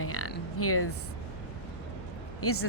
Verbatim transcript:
man. He is, he's